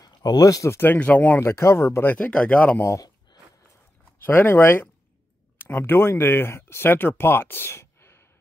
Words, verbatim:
a list of things I wanted to cover, but I think I got them all. So anyway, I'm doing the center pots.